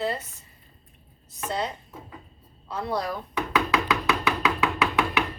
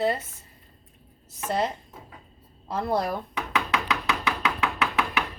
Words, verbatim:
this set on low.